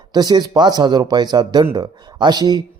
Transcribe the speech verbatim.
तसेच पाच हजार रुपयाचा दंड अशी